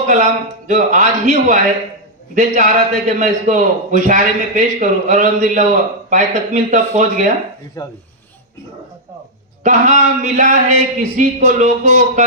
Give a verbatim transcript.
कलाम जो आज ही हुआ है, दिल चाह रहा था कि मैं इसको मुशायरे में पेश करूं और अल्हम्दुलिल्लाह वो पाए तकमील तक पहुंच गया। कहाँ मिला है किसी को लोगों का